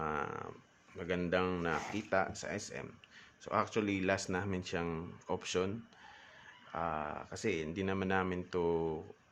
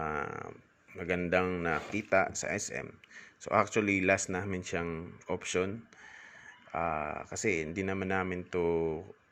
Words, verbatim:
uh, magandang nakita sa S M. So actually last namin siyang option uh, kasi hindi naman namin to